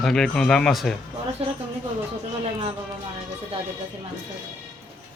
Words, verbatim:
থাকলে কোনো দাম আছে? পড়াশোনা কেমনি করবো? ছোটবেলায় মা বাবা মারা গেছে, দাদের কাছে মানুষ